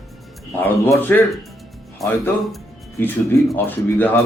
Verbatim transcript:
ভারতবর্ষের হয়তো কিছুদিন অসুবিধা হবে।